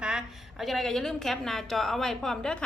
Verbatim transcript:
ค่ะเอาจังไรก็อย่าลืมแคปหน้าจอเอาไว้พร้อมเด้อค่ะ